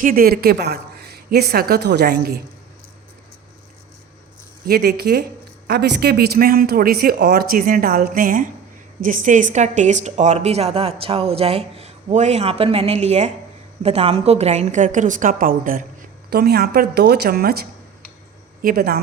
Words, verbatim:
ही देर के बाद ये सख्त हो जाएंगे। ये देखिए, अब इसके बीच में हम थोड़ी सी और चीज़ें डालते हैं जिससे इसका टेस्ट और भी ज़्यादा अच्छा हो जाए। वो है, यहाँ पर मैंने लिया है बादाम को ग्राइंड कर कर उसका पाउडर। तो हम यहाँ पर दो चम्मच ये बादाम